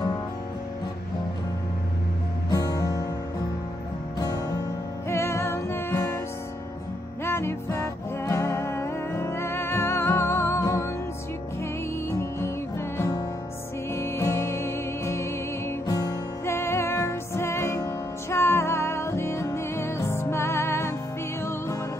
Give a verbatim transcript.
Child in this minefield with a